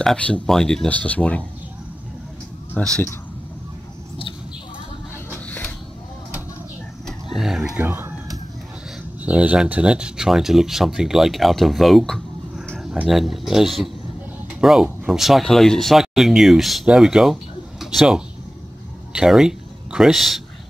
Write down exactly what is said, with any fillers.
absent-mindedness this morning. That's it. There we go. So there's Antoinette trying to look something like out of vogue, and then there's Bro from Cycling, Cycling News. There we go. So Kerry, Chris,